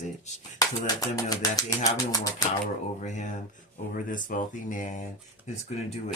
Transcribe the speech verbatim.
to let them know that they have no more power over him, over this wealthy man who's going to do